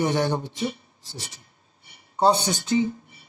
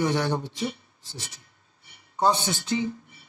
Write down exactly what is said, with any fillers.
हो जाएगा बच्चे सिक्सटी, कॉस सिक्सटी